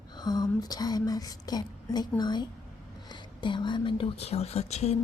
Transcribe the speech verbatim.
หอมใช้มาสแกตเล็กน้อยแต่ว่ามันดูเขียวสดชื่น